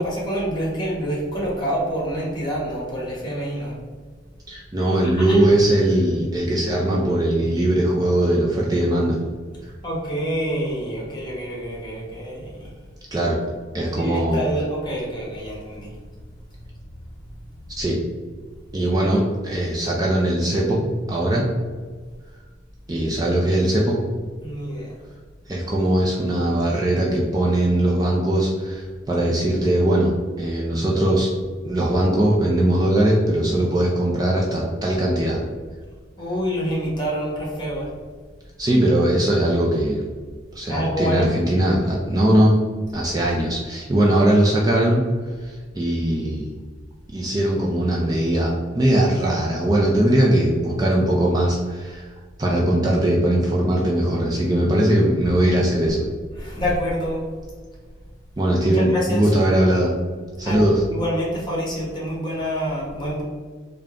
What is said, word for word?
Lo que pasa con el blue es que el blue es colocado por una entidad, no por el F M I, no. No, el blue es el, el que se arma por el libre juego de la oferta y demanda. Ok, ok, ok, ok, ok, ok. Claro, es Y está como, el... Ok, ok, ok, ya entendí. sí. Y bueno, eh, sacaron el cepo ahora. ¿Y sabes lo que es el cepo? Ni idea. Es como es una barrera que ponen los bancos para decirte, bueno, eh, nosotros los bancos vendemos dólares, pero solo podés comprar hasta tal cantidad. Uy, los limitaron re feo. Sí, pero eso es algo que, o sea, Ah, tiene bueno. Argentina, ah, no, no, hace años. Y bueno, ahora lo sacaron y hicieron como una medida, media rara. Bueno, tendría que buscar un poco más para contarte, para informarte mejor. Así que me parece que me voy a ir a hacer eso. De acuerdo. Bueno, Muchas Steven, un gusto gracias. haber hablado. Ah, Saludos. igualmente, Fabricio, de muy buena, buen